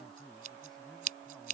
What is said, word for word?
(no speech)